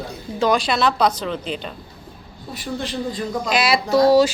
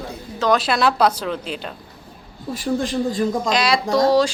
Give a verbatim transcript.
দশ আনা পাঁচ রতি। এটা খুব সুন্দর সুন্দর ঝুমকা পাবেন আপনারা। এত